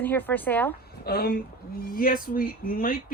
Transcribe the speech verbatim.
in here for sale? Um, yes, we might be